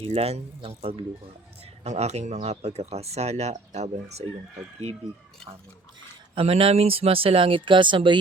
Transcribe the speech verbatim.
dahilan ng pagluha ang aking mga pagkakasala laban sa iyong pag-ibig. Amen. Ama namin sumasalangit ka, sambahin